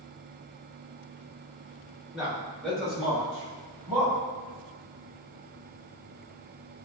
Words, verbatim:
Now, let us march. March!